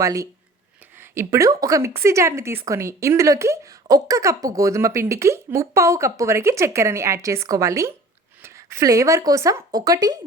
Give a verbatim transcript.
చేసుకోవాలి. ఇప్పుడు ఒక మిక్సీ జార్ని తీసుకొని ఇందులోకి ఒక్క కప్పు గోధుమ పిండికి ముప్పావు కప్పు వరకు చక్కెరని యాడ్ చేసుకోవాలి. ఫ్లేవర్ కోసం ఒకటి